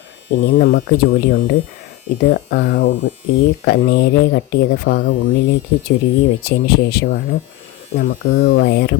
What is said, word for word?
ഇനിയും നമുക്ക് ജോലിയുണ്ട്. ഇത് ഈ നേരെ കട്ട് ചെയ്ത ഭാഗം ഉള്ളിലേക്ക് ചുരുകി വെച്ചതിന് ശേഷമാണ് നമുക്ക് വയർ